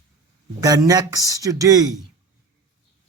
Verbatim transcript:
The next day.